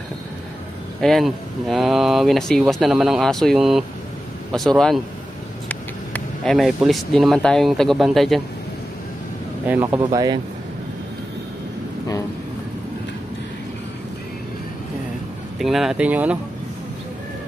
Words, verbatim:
Ayan, uh, winasiwas na naman ng aso yung basuruan. Eh, may pulis din naman tayong tagabantay dyan. Eh, mga kababayan. Ayan. Ayan. Tingnan natin yung ano,